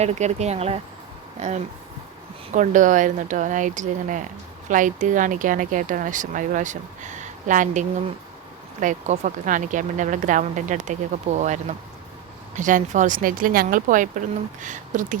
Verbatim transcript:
ഇടയ്ക്കിടയ്ക്ക് ഞങ്ങളെ കൊണ്ടുപോകാമായിരുന്നു കേട്ടോ. നൈറ്റിൽ ഇങ്ങനെ ഫ്ലൈറ്റ് കാണിക്കാനൊക്കെ ആയിട്ട് അങ്ങനെ ഇഷ്ടമായി. പ്രാവശ്യം ലാൻഡിങ്ങും ടേക്ക് ഓഫൊക്കെ കാണിക്കാൻ വേണ്ടി നമ്മുടെ ഗ്രൗണ്ടിൻ്റെ അടുത്തേക്കൊക്കെ പോകുമായിരുന്നു. പക്ഷേ അൺഫോർച്ചുനേറ്റ്ലി ഞങ്ങൾ പോയപ്പോഴൊന്നും വൃത്തി